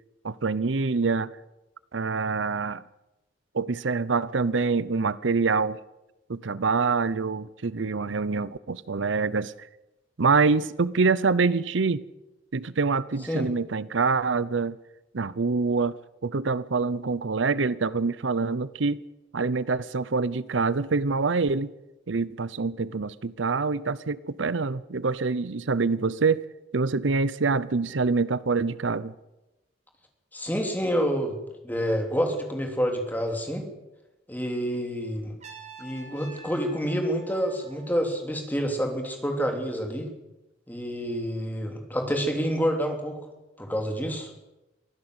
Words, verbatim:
uma planilha, ah, observar também o material do trabalho, tive uma reunião com os colegas, mas eu queria saber de ti, se tu tem o hábito de se Sim. alimentar em casa, na rua, porque eu estava falando com um colega, ele estava me falando que a alimentação fora de casa fez mal a ele. Ele passou um tempo no hospital e está se recuperando. Eu gostaria de saber de você, se você tem esse hábito de se alimentar fora de casa. Sim, sim, eu é, gosto de comer fora de casa, sim. E, e, co- e comia muitas, muitas besteiras, sabe? Muitas porcarias ali. E até cheguei a engordar um pouco por causa disso.